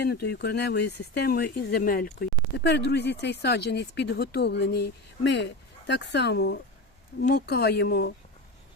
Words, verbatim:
кореневою системою і земелькою. Тепер, друзі, цей саджанець підготовлений. Ми так само мокаємо